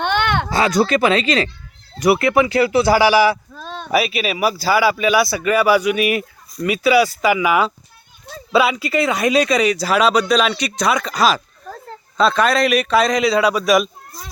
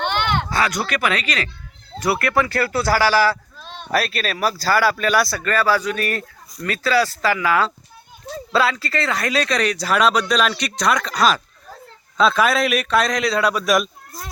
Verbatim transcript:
हा झोके पण आहे की नाही, झोके पण खेळतो झाडाला आहे की नाही. मग झाड आपल्याला सगळ्या बाजूनी मित्र असताना. बरं आणखी काही राहिलंय का रे झाडाबद्दल आणखी? झाड हा हा काय राहिले काय राहिले झाडाबद्दल?